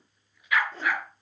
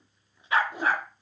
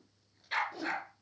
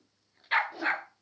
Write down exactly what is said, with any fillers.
(no speech)